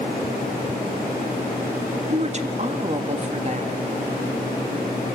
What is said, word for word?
You were too honorable for that.